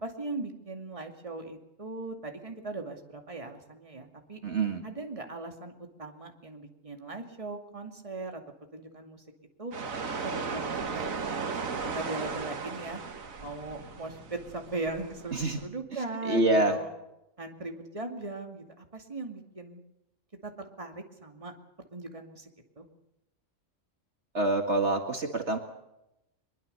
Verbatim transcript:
Apa sih yang bikin live show itu tadi kan kita udah bahas berapa ya alasannya ya, tapi Mhm. ada nggak alasan utama yang bikin live show, konser, atau pertunjukan musik itu seru banget kayak meskipun kita bela-belain ya, mau moshpit sampai yang keseruduk-kerudukan Iya. atau ngantri berjam-jam gitu, apa sih yang bikin kita tertarik sama pertunjukan musik itu? Eee, kalau aku sih pertam